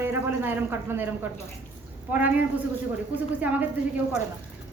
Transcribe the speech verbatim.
এরা বলে না এরম কাটবো না এরম কাটবো, পরে আমি কুচি কুচি করি, কুচি কুচি আমাকে দেশে কেউ করে না।